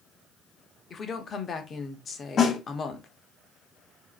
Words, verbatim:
If we don't come back in, say, a month,